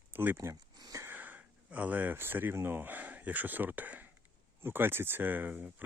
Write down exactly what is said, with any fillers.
липня. Але все рівно, якщо сорт, ну кальцій це